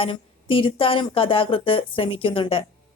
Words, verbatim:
തിരുത്താനും കഥാകൃത്ത് ശ്രമിക്കുന്നുണ്ട്.